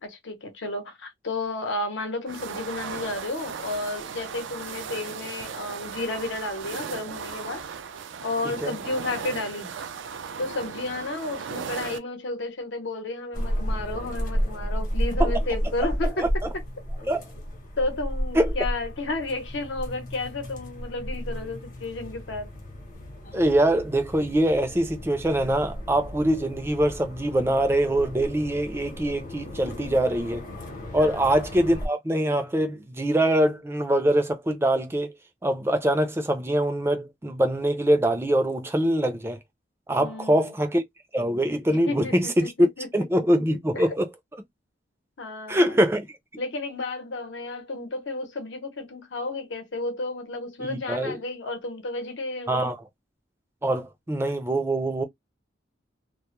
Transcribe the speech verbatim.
अच्छा ठीक है चलो। तो अ, मान लो तुम सब्जी बनाने जा रहे हो, और जैसे ही तुमने तेल में अ, जीरा वीरा डाल दिया गर्म होने के बाद, और ठीक है। सब्जी उठा के डाली, तो सब्जियां ना उस कढ़ाई में उछलते उछलते बोल रही है हमें मत मारो, हमें मत मारो, प्लीज हमें सेव करो। तो तुम क्या क्या रिएक्शन होगा, कैसे तुम मतलब डील करोगे सिचुएशन के साथ? यार देखो, ये ऐसी सिचुएशन है ना, आप पूरी जिंदगी भर सब्जी बना रहे हो, डेली ये एक ही एक चीज चलती जा रही है, और हाँ। आज के दिन आपने यहाँ पे जीरा वगैरह सब कुछ डाल के अब अचानक से सब्जियां उनमें बनने के लिए डाली और उछलने लग जाए, आप हम्म। खौफ खा के गिर जाओगे, इतनी बुरी सिचुएशन होगी वो। हाँ, लेकिन एक बात बताओ ना यार, तुम तो फिर उस सब्जी को फिर तुम खाओगे कैसे? वो तो मतलब उसमें तो जान आ यार गई, और तुम तो वेजिटेरियन हो। हाँ, और नहीं वो वो वो वो